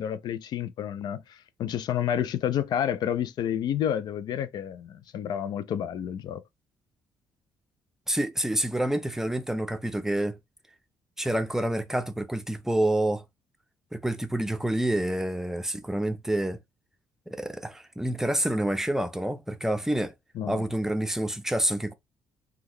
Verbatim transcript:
la Play cinque non, non ci sono mai riuscito a giocare, però ho visto dei video e devo dire che sembrava molto bello il gioco. Sì, sì, sicuramente finalmente hanno capito che c'era ancora mercato per quel tipo, per quel tipo di gioco lì e sicuramente eh, l'interesse non è mai scemato, no? Perché alla fine ha No. avuto un grandissimo successo anche